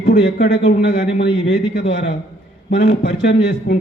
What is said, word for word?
ఇప్పుడు ఎక్కడెక్కడ ఉన్నా కానీ మన ఈ వేదిక ద్వారా మనము పరిచయం చేసుకుంటూ